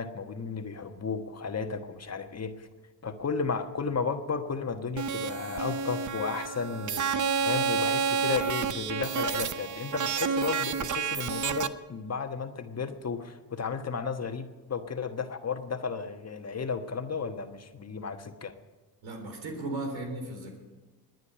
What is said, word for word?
موجودين اللي بيحبوك وخالاتك ومش عارف ايه. فكل ما كل ما بكبر كل ما الدنيا بتبقى ألطف وأحسن، فاهم؟ وبحس كده ايه بدفع كده بجد. انت بتحس برضه بتحس بالموضوع ده بعد ما انت كبرت و- واتعاملت مع ناس غريبة وكده بدفع حوار دفع العيلة والكلام ده، ولا مش بيجي معاك سكة؟ لا بفتكره بقى فاهمني في الذكرى.